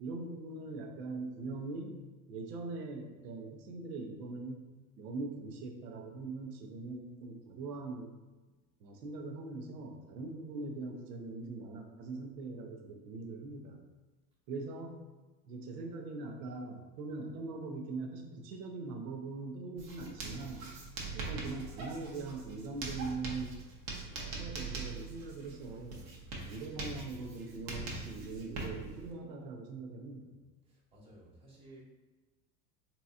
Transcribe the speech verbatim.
이런 부분을 약간 분명히 예전에 그때 학생들의 인권을 너무 중시했다라고 하면 지금은 좀 과도한 어, 생각을 하면서 다른 부분에 대한 부작용이 좀 많아진 상태라고 저도 동의를 합니다. 그래서 이제 제 생각에는 아까 그러면 어떤 방법이 있겠냐, 사실 구체적인 방법은 떠오르진 않지만 일단 그런 방향에 대한 공감대는 어, 해야 될 거라고 생각을 해서 이런 방향으로 좀 진행할 수 있는 노력이 필요하다고 생각을 합니다. 맞아요. 사실